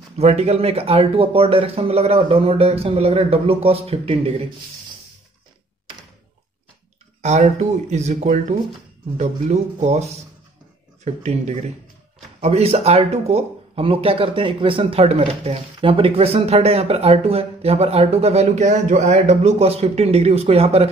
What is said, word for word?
Vertical में एक are to upward direction में लग रहा है और डाउनवर्ड डायरेक्शन में लग रहा है W cos fifteen degree. Are two is equal to W cos fifteen degree. अब इस आर टू को हम लोग क्या करते हैं, इक्वेशन थर्ड में रखते हैं। यहाँ पर इक्वेशन थर्ड है, यहाँ पर आर टू है, तो यहाँ पर आर टू का वैल्यू क्या है, जो आया डब्ल्यू कॉस फिफ्टीन डिग्री, उसको यहाँ पर